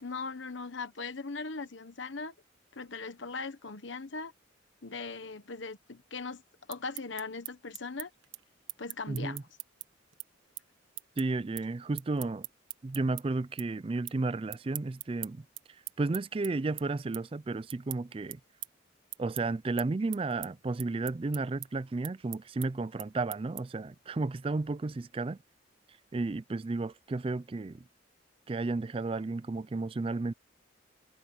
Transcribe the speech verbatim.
No, no, no, o sea, puede ser una relación sana, pero tal vez por la desconfianza de, pues, de que nos ocasionaron estas personas, pues Ujú. cambiamos. Sí, oye, justo yo me acuerdo que mi última relación, este, pues no es que ella fuera celosa, pero sí como que, o sea, ante la mínima posibilidad de una red flag mía, como que sí me confrontaba, ¿no? O sea, como que estaba un poco ciscada y, y pues digo, qué feo que, que hayan dejado a alguien como que emocionalmente.